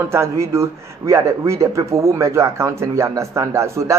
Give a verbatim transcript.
Sometimes we do, we are the we the people who measure accounting, we understand that. So that